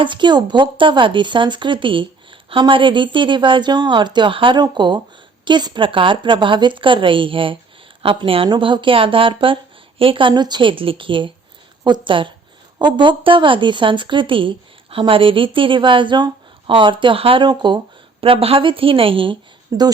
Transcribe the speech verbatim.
आज की उपभोक्तावादी संस्कृति हमारे रीति रिवाजों और त्योहारों को किस प्रकार प्रभावित कर रही है? अपने अनुभव के आधार पर एक अनुच्छेद लिखिए। उत्तर: उपभोक्तावादी संस्कृति हमारे रीति रिवाजों और त्योहारों को प्रभावित ही नहीं,